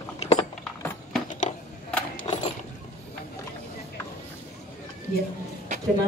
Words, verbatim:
Ya, terima